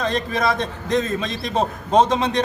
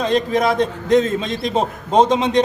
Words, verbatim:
एक विरा देवी म्हणजे ती बौद्ध मंदिर